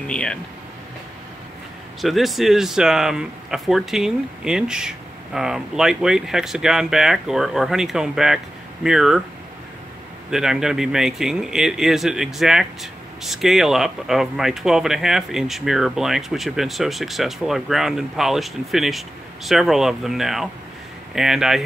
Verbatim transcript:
in the end. So this is um, a fourteen inch um, lightweight hexagon back or, or honeycomb back mirror that I'm going to be making. It is an exact scale up of my twelve and a half inch mirror blanks, which have been so successful. I've ground and polished and finished several of them now, and I